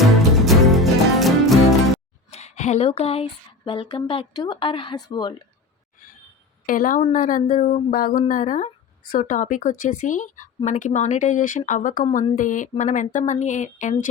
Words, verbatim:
Hello guys, welcome back to అర్హస్ world. ఎలా ఉన్నారు అందరూ? బాగున్నారా? సో టాపిక్ వచ్చేసి మనకి మానిటైజేషన్ అవ్వక ముందే మనం ఎంత మనీ ఎర్న్